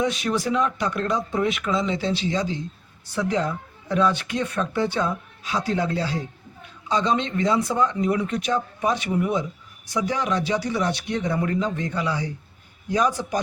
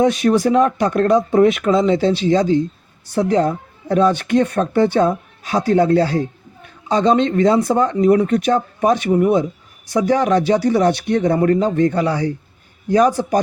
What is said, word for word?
शिवसेना ठाकरे गटात प्रवेश करणाऱ्या नेत्यांची यादी सध्या राजकीय फॅक्टरच्या हाती लागली आहे। आगामी विधानसभा निवडणुकीच्या पार्श्वभूमीवर सध्या राज्यातील राजकीय घडामोडींना वेग आला आहे। याच